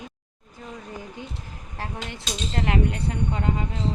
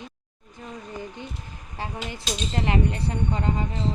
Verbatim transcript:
Ready. এখন এই ছবিটা ল্যামিনেশন করা হবে।